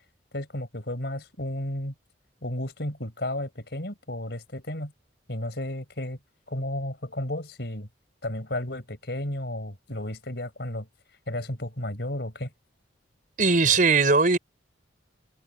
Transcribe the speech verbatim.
Entonces como que fue más un, un gusto inculcado de pequeño por este tema. Y no sé qué, cómo fue con vos, si también fue algo de pequeño o lo viste ya cuando eras un poco mayor o qué. Y sí, lo vi